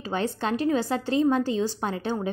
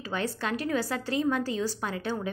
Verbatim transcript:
twice continuous three month use பண்ணிட்டு உங்களோட